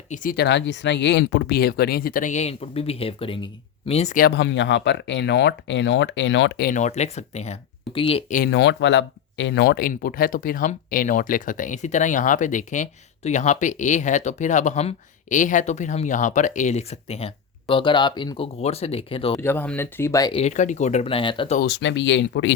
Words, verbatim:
इसी तरह जिस तरह ये इनपुट बिहेव करेंगे इसी तरह ये इनपुट भी बिहेव करेंगी। मीन्स कि अब हम यहाँ पर ए not a not a not a not लिख सकते हैं, क्योंकि ये ए नॉट वाला ए नॉट इनपुट है तो फिर हम ए नॉट लिख सकते हैं। इसी तरह यहाँ पे देखें तो यहाँ पे ए है तो फिर अब हम ए है तो फिर हम यहाँ पर ए लिख सकते हैं। तो अगर आप इनको गौर से देखें तो जब हमने थ्री बाई एट का डिकोडर बनाया था तो उसमें भी ये इनपुट